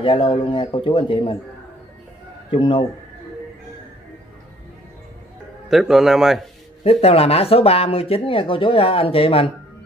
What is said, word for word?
Zalo luôn nha cô chú anh chị mình. Trung Nu. Tiếp nữa Nam ơi. Tiếp theo là mã số ba mươi chín nha cô chú anh chị mình.